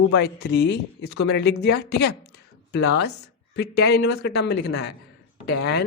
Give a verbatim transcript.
two by three, इसको मैंने लिख दिया, ठीक है, प्लस फिर टेन इनवर्स के टर्म में लिखना है, टेन